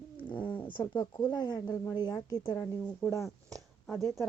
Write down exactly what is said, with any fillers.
ಸ್ವಲ್ಪ ಕೂಲಾಗಿ ಹ್ಯಾಂಡಲ್ ಮಾಡಿ. ಯಾಕೆ ಈ ಥರ ನೀವು ಕೂಡ ಅದೇ ಥರ